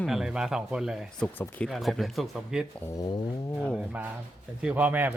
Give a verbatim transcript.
ก็เลยมาสองคนเลยสุขสมคิดครบเลยสุขสมคิดโอ้มาเป็นชื่อพ่อแม่ไป